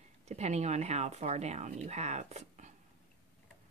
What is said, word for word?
depending on how far down you have